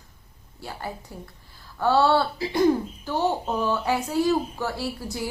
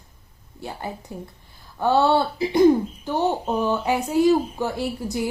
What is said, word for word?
या I think तो uh, ऐसे ही एक जेल